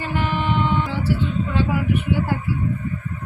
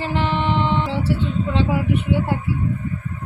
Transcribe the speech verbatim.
না হচ্ছে চুপ করে এখন একটু শুয়ে থাকি।